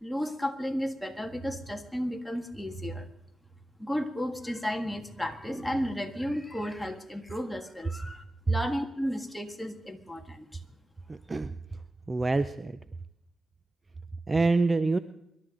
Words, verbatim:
Loose coupling is better because testing becomes easier. Good OOPS design needs practice, and reviewing code helps improve the skills. Learning from mistakes is important. Well said. And you